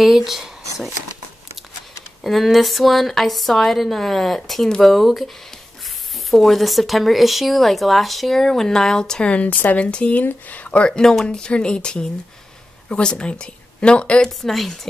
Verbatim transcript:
page. So, and then this one, I saw it in a Teen Vogue for the September issue, like last year when Niall turned seventeen, or no, when he turned eighteen, or was it nineteen? No, it's nineteen.